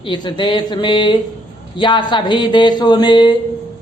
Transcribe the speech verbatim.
इस देश में या सभी देशों में